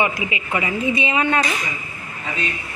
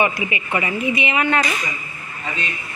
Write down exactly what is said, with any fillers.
Bottle పెట్టుకోవడానికి. ఇది ఏమన్నారు? అది